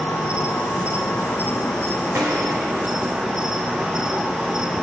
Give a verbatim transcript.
(no speech)